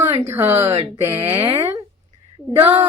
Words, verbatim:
Don't hurt them. Don't